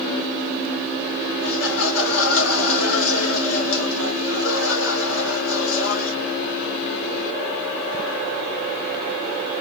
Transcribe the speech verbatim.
(no speech)